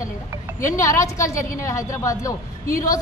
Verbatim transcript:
ఎన్ని అరాచకాలు జరిగినాయి హైదరాబాద్లో ఈ రోజు